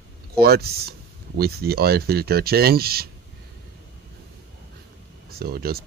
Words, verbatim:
quarts with the oil filter change. So just